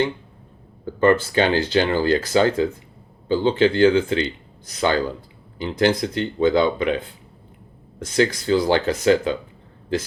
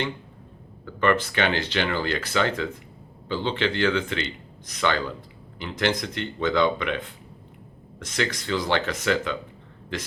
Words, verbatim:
The perp scan is generally excited, but look at the other three. Silent. Intensity without breath. The six feels like a setup.